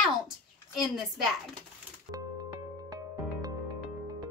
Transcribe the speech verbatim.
count in this bag.